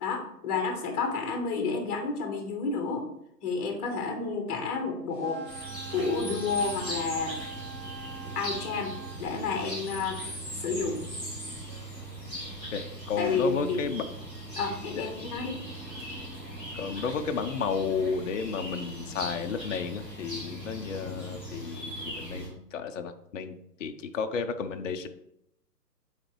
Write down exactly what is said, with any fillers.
Đó, và nó sẽ có cả mi để em gắn cho mi dưới nữa. Thì em có thể mua cả một bộ của Duo hoặc là iCharm để mà em uh, sử dụng. Okay. Còn Tại đối với vì... cái bản à, em, em nói đi. Còn đối với cái bảng màu để mà mình xài lớp này thì nó giờ thì, thì mình nên gọi là sao nào? Mình chỉ chỉ có cái recommendation